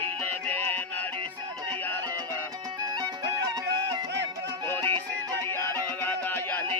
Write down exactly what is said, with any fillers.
Por isso,